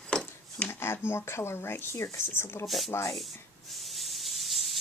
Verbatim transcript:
I'm going to add more color right here because it's a little bit light.